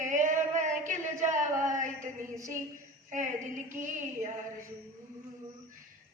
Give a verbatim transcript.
मैं खिल जावा इतनी सी है दिल की आरज़ू।